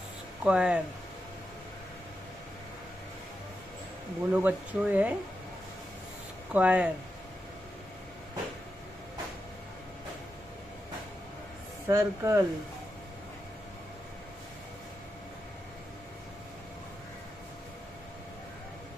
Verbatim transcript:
Square. बोलो बच्चों, ये है स्क्वायर। सर्कल।